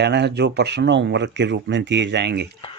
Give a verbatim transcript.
है ना, जो पर्सन होमवर्क के रूप में दिए जाएंगे।